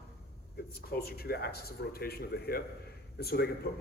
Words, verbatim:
It's closer to the axis of rotation of the hip, and so they can put